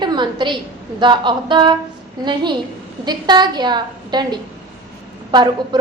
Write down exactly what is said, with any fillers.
ਮੰਤਰੀ ਦਾ ਅਹੁਦਾ ਨਹੀਂ ਦਿੱਤਾ ਗਿਆ ਡੰਡੀ, ਪਰ